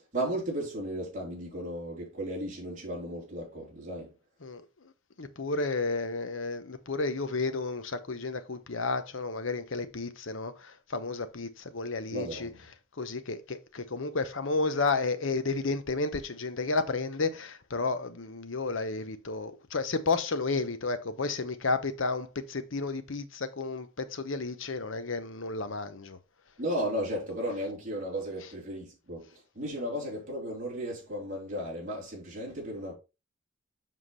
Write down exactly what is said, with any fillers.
Ma molte persone in realtà mi dicono che con le alici non ci vanno molto d'accordo, sai? Mm. Eppure, eh, eppure io vedo un sacco di gente a cui piacciono, magari anche le pizze, no? Famosa pizza con le alici, Madonna. così che, che- che comunque è famosa e- ed evidentemente c'è gente che la prende, però mm, io la evito, cioè se posso lo evito, ecco, poi se mi capita un pezzettino di pizza con un pezzo di alice non è che non la mangio. No, no, certo, però neanche io è una cosa che preferisco. Invece è una cosa che proprio non riesco a mangiare, ma semplicemente per una